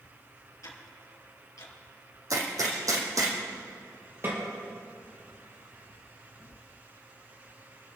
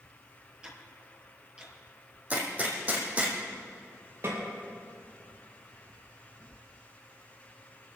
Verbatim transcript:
(no speech)